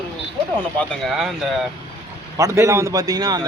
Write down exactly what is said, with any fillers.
Photo ஒன்று பார்த்தேங்க. அந்த படத்தெல்லாம் வந்து பார்த்தீங்கன்னா அந்த